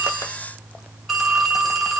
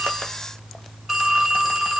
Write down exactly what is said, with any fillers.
(no speech)